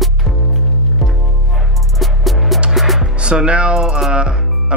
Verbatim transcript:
So now uh,